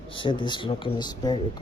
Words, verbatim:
See, this look in his bag.